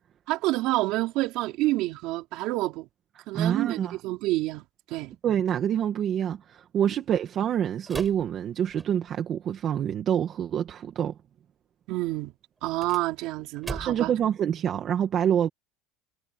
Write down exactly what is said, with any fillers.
塔果的话，我们会放玉米和白萝卜，可能每个地啊。方不一样，对。对，哪个地方不一样。我是北方人，所以我们就是炖排骨会放芸豆和土豆。嗯，哦，这样子，那好甚至会吧。放粉条，然后白萝